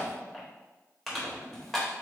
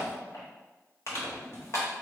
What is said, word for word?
(no speech)